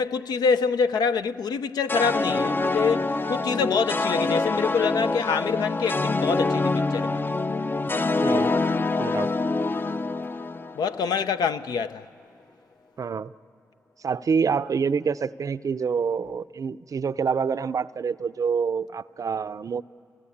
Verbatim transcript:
कुछ चीज़ें ऐसे मुझे ख़राब लगी, पूरी पिक्चर ख़राब नहीं है, मुझे कुछ चीज़ें बहुत अच्छी लगी। जैसे मेरे को लगा कि आमिर खान की एक्टिंग बहुत अच्छी थी पिक्चर में, बहुत कमाल का काम किया था। हाँ, साथ ही आप ये भी कह सकते हैं कि जो इन चीज़ों के अलावा अगर हम बात करें तो जो आपका मो